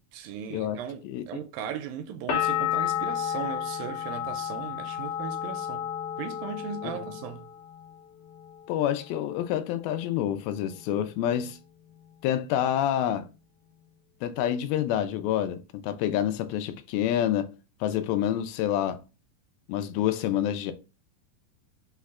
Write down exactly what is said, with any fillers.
Eu Sim, é acho um, é que um cardio muito bom, sem contar a respiração, né? O surf, a natação, mexe muito com a respiração. Principalmente a res- a é, natação. pô, acho que eu, eu quero tentar de novo fazer surf, mas tentar tentar ir de verdade agora, tentar pegar nessa prancha pequena, fazer pelo menos, sei lá, umas duas semanas de